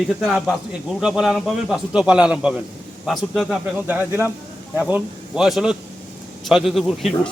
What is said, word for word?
এই ক্ষেত্রে এই গরুটা পালে আরাম পাবেন, বাছুরটাও পালে আরাম পাবেন। বাছুরটাতে আপনি এখন দেখাই দিলাম, এখন বয়স হলো ছয় থেকে পুরো ক্ষীর